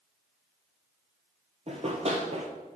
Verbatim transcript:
(no speech)